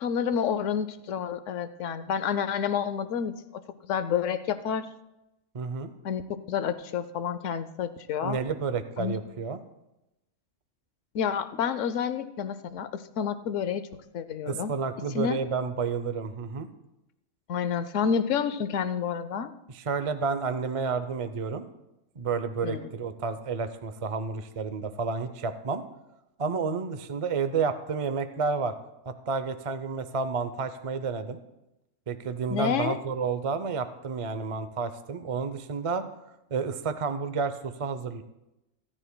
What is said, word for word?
Sanırım o oranı tutturamadım. Evet yani. Ben anneannem olmadığım için o çok güzel börek yapar. Hı hı. Hani çok güzel açıyor falan, kendisi açıyor. Neli börekler Ama yapıyor? ya ben özellikle mesela ıspanaklı böreği çok seviyorum. Ispanaklı İçine böreğe ben bayılırım. Hı hı. aynen, sen yapıyor musun kendin bu arada? Şöyle ben anneme yardım ediyorum. Böyle Hmm. börekleri, o tarz el açması, hamur işlerinde falan hiç yapmam. Ama onun dışında evde yaptığım yemekler var. Hatta geçen gün mesela mantı açmayı denedim. Beklediğimden daha Ne? zor oldu ama yaptım, yani mantı açtım. Onun dışında e, ıslak hamburger sosu hazır.